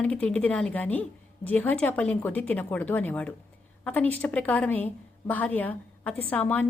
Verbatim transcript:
దానికి తిండి తినాలి కానీ జిహ్వ చాపల్యం కొద్దీ తినకూడదు అనేవాడు. అతని ఇష్ట ప్రకారమే భార్య అతి సామాన్య